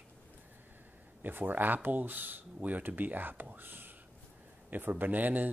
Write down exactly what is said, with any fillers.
If we're apples, we are to be apples. If we're bananas,